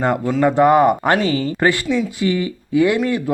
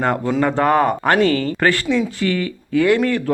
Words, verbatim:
ఉన్నదా అని ప్రశ్నించి ఏమీ